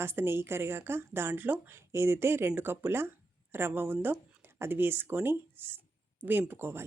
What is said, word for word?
కాస్త నెయ్యి కరిగాక దాంట్లో ఏదైతే రెండు కప్పుల రవ్వ ఉందో అది వేసుకొని వేంపుకోవాలి.